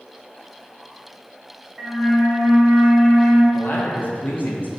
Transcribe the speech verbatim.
Aladdin is pleasing.